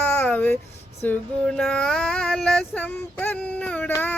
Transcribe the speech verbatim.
సుగుణాల సంపన్నుడా